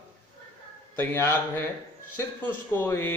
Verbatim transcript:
तैयार है, सिर्फ उसको एक